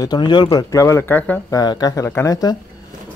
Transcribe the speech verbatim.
El destornillador para clavar la caja, la caja de la canasta.